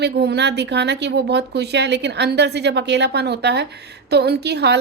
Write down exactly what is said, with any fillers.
में घूमना दिखाना कि वो बहुत खुश है, लेकिन अंदर से जब अकेलापन होता है तो उनकी हालत